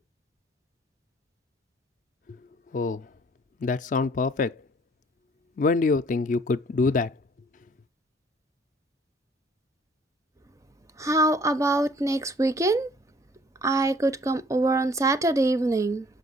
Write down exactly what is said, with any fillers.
Oh, that sounds perfect. When do you think you could do that? How about next weekend? I could come over on Saturday evening.